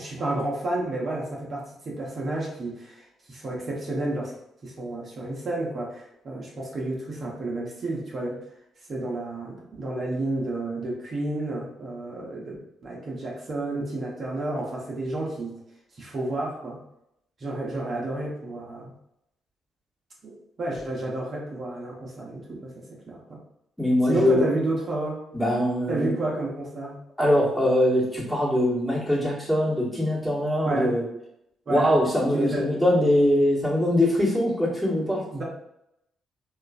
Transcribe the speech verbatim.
Je suis pas un grand fan, mais voilà, ça fait partie de ces personnages qui, qui sont exceptionnels lorsqu'ils sont sur une scène, quoi. Euh, je pense que U deux, c'est un peu le même style, tu vois. C'est dans la, dans la ligne de, de Queen, euh, de Michael Jackson, Tina Turner, enfin, c'est des gens qui, qu'il faut voir, quoi. J'aurais, j'aurais adoré pouvoir... Ouais, j'adorerais pouvoir aller à un concert U deux, quoi, ça c'est clair, quoi. Mais moi, Sinon, je... toi, t'as vu d'autres... Ben, t'as vu quoi comme concert? Alors, euh, tu parles de Michael Jackson, de Tina Turner, ouais. de... Waouh, ouais. ça, me, ça, me donne des, ça me donne des frissons quand tu me parles.